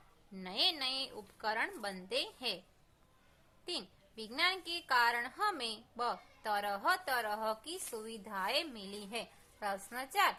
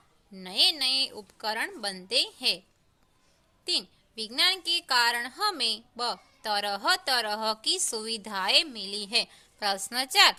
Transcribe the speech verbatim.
नए नए उपकरण बनते हैं। तीन, विज्ञान के कारण हमें ब तरह तरह की सुविधाएं मिली है। प्रश्न चार,